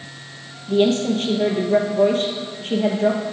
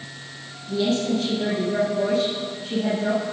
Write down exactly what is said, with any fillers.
The instant she heard the gruff voice she had dropped